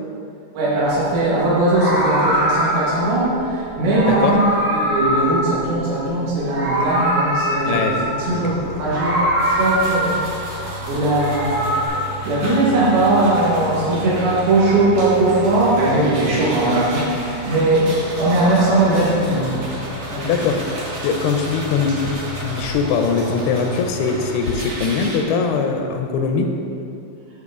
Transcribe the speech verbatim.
Ouais, alors ça fait, un vol d'oiseau, ça fait à peu près cinq à cinq ans, mais par contre, les routes, ça tourne, ça tourne, c'est la montagne, c'est toujours un trajet. La ville est sympa, ce qui fait pas trop chaud, pas trop froid. Il fait chaud quand même. Mais on est à neuf cents mètres. D'accord. Quand tu dis, quand tu dis chaud, pardon, les températures, c'est combien de tard en Colombie?